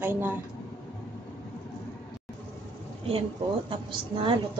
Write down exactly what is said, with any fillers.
Okay na. Ayan po, tapos na. Luto